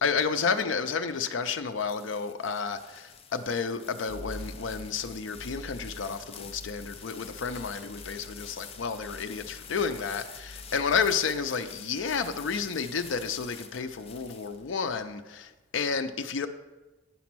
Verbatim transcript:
I, I was having I was having a discussion a while ago uh, about about when, when some of the European countries got off the gold standard with, with a friend of mine who was basically just like, well, they were idiots for doing that. And what I was saying is like, yeah, but the reason they did that is so they could pay for World War One. And if you